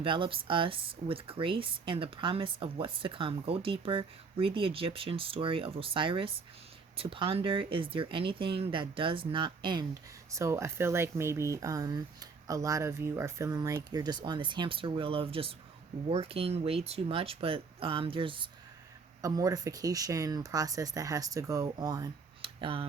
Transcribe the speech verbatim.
envelops us with grace and the promise of what's to come. Go deeper, read the Egyptian story of Osiris. To ponder, is there anything that does not end? So I feel like maybe um, a lot of you are feeling like you're just on this hamster wheel of just working way too much, but um, there's a mortification process that has to go on. Um,